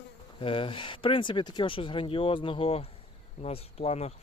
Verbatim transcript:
В принципі, такого щось грандіозного у нас в планах